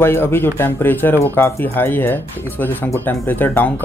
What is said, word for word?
भाई अभी जो टेम्परेचर है वो काफ़ी हाई है, तो इस वजह से हमको टेम्परेचर डाउन